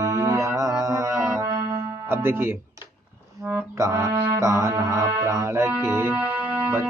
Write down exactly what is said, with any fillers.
अब देखिए का कान्हा प्राण के